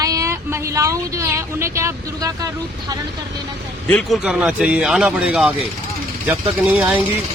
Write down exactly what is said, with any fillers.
महिलाओं जो है उन्हें क्या दुर्गा का रूप धारण कर लेना चाहिए? बिल्कुल करना चाहिए, आना पड़ेगा आगे। जब तक नहीं आएंगी